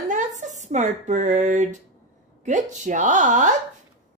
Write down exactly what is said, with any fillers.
That's a smart bird. Good job.